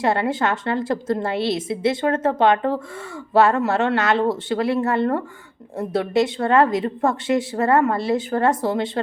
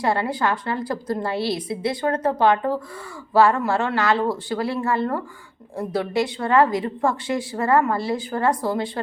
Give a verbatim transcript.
చారని శాసనాలు చెబుతున్నాయి. సిద్ధేశ్వరుడితో పాటు వారు మరో నాలుగు శివలింగాలను దొడ్డేశ్వర, విరూపాక్షేశ్వర, మల్లేశ్వర, సోమేశ్వర